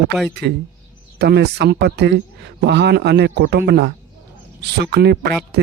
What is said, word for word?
ઉપાયથી તમે સંપત્તિ, વાહન અને કુટુંબના સુખની પ્રાપ્તિ